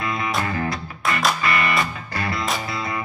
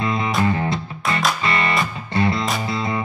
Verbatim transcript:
(no speech)